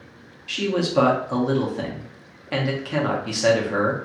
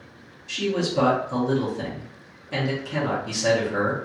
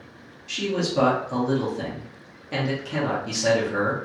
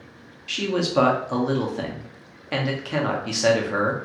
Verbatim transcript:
She was but a little thing, and it cannot be said of her,